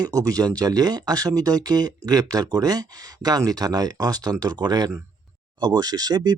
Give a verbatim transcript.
অভিযান চালিয়ে আসামিদ্বয়কে গ্রেপ্তার করে গাংনী থানায় হস্তান্তর করেন। অবশেষে